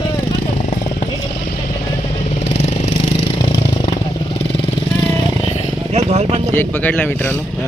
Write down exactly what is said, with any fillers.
एक पकडला मित्रांनो.